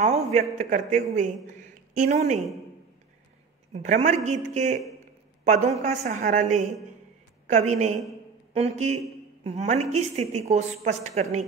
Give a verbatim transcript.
भाव व्यक्त करते हुए इन्होंने भ्रमर गीत के पदों का सहारा ले कवि ने उनकी मन की स्थिति को स्पष्ट करने